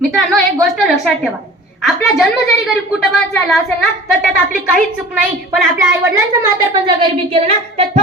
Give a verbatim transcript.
मित्रांनो, एक गोष्ट लक्षात ठेवा, आपला जन्म जरी गरीब कुटुंबात झाला असेल ना तर त्यात आपली काहीच चूक नाही, पण आपल्या आई वडिलांचं म्हातारपण जर गरिबीत गेलं ना तर